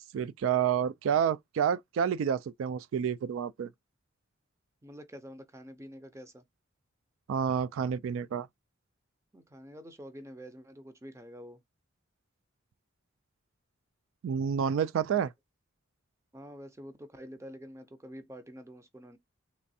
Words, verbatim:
फिर क्या, और क्या क्या क्या लेके जा सकते हैं हम उसके लिए फिर वहां पे? मतलब कैसा, मतलब खाने पीने का कैसा? हाँ, खाने पीने का। खाने का तो शौकीन है, वेज में तो कुछ भी खाएगा वो। नॉन वेज खाता है? हाँ वैसे वो तो खा ही लेता है, लेकिन मैं तो कभी पार्टी ना दूं उसको ना।